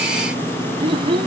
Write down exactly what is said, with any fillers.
Mm-hmm.